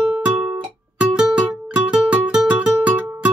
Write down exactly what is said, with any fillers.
(no speech)